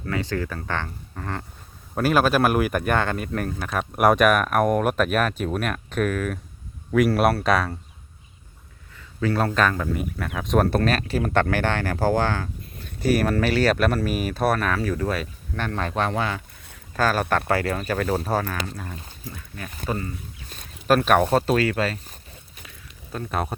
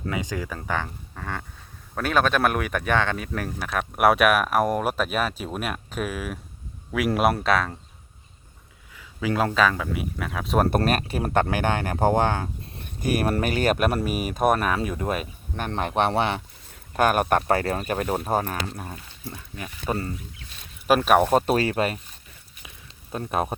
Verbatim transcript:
ในสื่อต่างๆนะฮะวันนี้เราก็จะมาลุยตัดหญ้ากันนิดนึงนะครับเราจะเอารถตัดหญ้าจิ๋วเนี่ยคือวิ่งล่องกลางวิ่งล่องกลางแบบนี้นะครับส่วนตรงเนี้ยที่มันตัดไม่ได้เนี่ยเพราะว่าที่มันไม่เรียบแล้วมันมีท่อน้ำอยู่ด้วยนั่นหมายความว่าถ้าเราตัดไปเดี๋ยวมันจะไปโดนท่อน้ำนะฮะเนี่ยต้นต้นเก่าเขาตุยไปต้นเก่าเขา